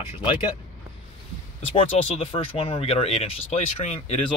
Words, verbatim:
like it. The Sport's also the first one where we get our eight inch display screen. It is